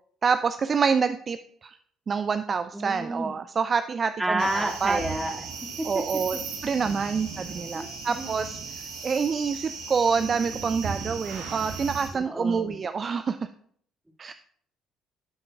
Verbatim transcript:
Tapos kasi may nag-tip ng one thousand, Hmm. oh, so hati-hati kami Ah, apat. kaya. Oo, libre naman sabi nila. Tapos, eh, iniisip ko ang dami ko pang gagawin, ah, tinakasan ko Oo. umuwi ako.